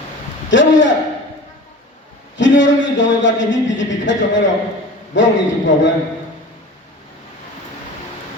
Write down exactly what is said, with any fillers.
तेवढ्या किलोनी जनजातीनि बीजेपी खायखांनायाव बरं प्रॉब्लेम